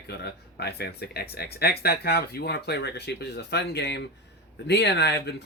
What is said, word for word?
go to my fantastic X X X dot com if you want to play Ricochet, which is a fun game that Nia and I have been